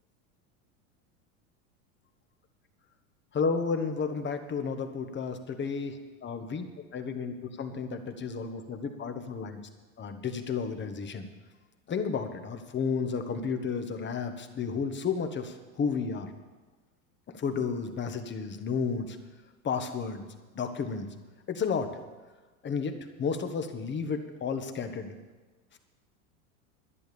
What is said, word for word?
Hello and welcome back to another podcast. Today, uh, we are diving into something that touches almost every part of our lives, uh, digital organization. Think about it, our phones, our computers, our apps, they hold so much of who we are: photos, messages, notes, passwords, documents. It's a lot. And yet, most of us leave it all scattered.